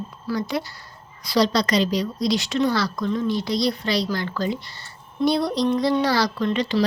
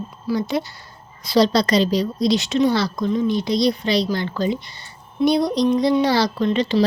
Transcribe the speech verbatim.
ಮತ್ತು ಸ್ವಲ್ಪ ಕರಿಬೇವು ಇದಿಷ್ಟನ್ನು ಹಾಕ್ಕೊಂಡು ನೀಟಾಗಿ ಫ್ರೈ ಮಾಡ್ಕೊಳ್ಳಿ. ನೀವು ಇಂಗನ್ನು ಹಾಕ್ಕೊಂಡ್ರೆ ತುಂಬ